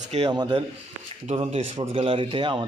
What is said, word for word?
আজকে আমাদের দুরন্ত স্পোর্টস গ্যালারিতে আমাদের